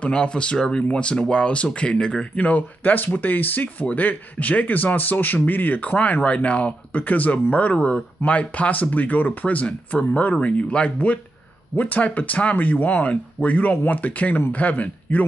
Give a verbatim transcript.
an officer every once in a while. It's okay, nigger. You know, that's what they seek for. They, Jake is on social media crying right now because a murderer might possibly go to prison for murdering you. Like, what, what type of time are you on where you don't want the kingdom of heaven? You don't